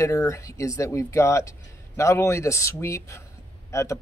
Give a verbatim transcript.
is that we've got not only the sweep at the